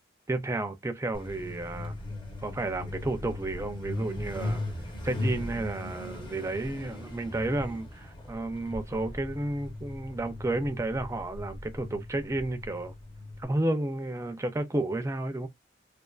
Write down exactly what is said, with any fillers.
tiếp theo tiếp theo thì à, có phải làm cái thủ tục gì không, ví dụ như là check in hay là gì đấy. Mình thấy là ờ, một số cái đám cưới mình thấy là họ làm cái thủ tục check in như kiểu thắp hương ờ, cho các cụ hay sao ấy đúng không?